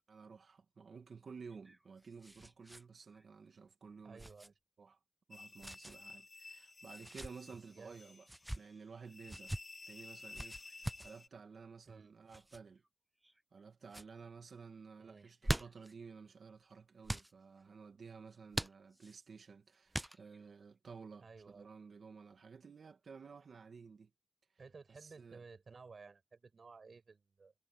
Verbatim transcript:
انا اروح ممكن كل يوم، واكيد مش بروح كل يوم، بس انا كان عندي شغف كل يوم إن ايوه ايوه. اروح اروح اتمرن سباحه عادي. بعد كده مثلا جامد. بتتغير بقى، لان الواحد بيزهق. تلاقيني مثلا ايه، قلبت على اللي انا مم. مثلا العب بادل، قلبت على اللي انا مثلا لا مم. قشطة الفترة دي انا مش قادر اتحرك قوي، فهنوديها مثلا بلاي ستيشن، آه، طاولة، ايوه ايوه. شطرنج، دومنة، الحاجات اللي هي بتعملها واحنا قاعدين دي. انت بتحب بس الت- التنوع، يعني بتحب تنوع ايه في ال...